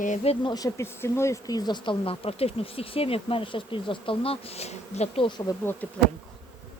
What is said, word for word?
Видно, що під стіною стоїть заставна. Практично в всіх сім'ях в мене ще стоїть заставна для того, щоб було тепленько.